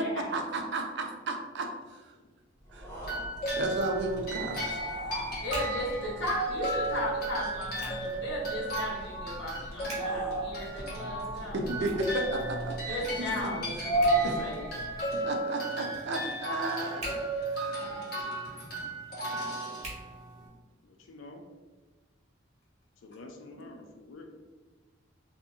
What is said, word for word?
That's why we with the cops. Yeah, just the cops. You should have called the cops on time. They're just damaging your body. You don't got years they go all the time. They're down. But you know, it's a lesson learned for real.